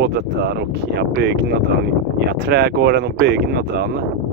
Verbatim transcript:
Rådet där och ja, byggnaden, ja, trädgården och byggnaden.